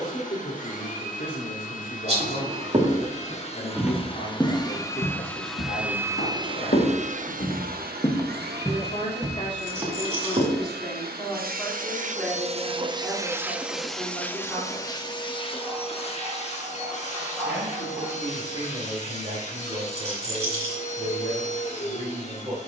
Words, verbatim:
She took refuge with prisoners whom she brought home. An abused army members kidnapped her parents and strangled her. In the far confessions, Kate wanted restraint, though I partly regretted having ever kept this unlucky couple. Anne frequently explained away connection with her play, videos, and reading a book.